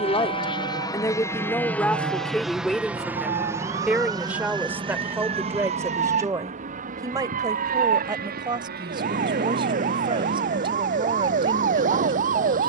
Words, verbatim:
he liked, and there would be no wrathful Katie waiting for him, bearing the chalice that held the dregs of his joy. He might play pool at McCloskey's with his roistering friends until Aurora dimly found her calls.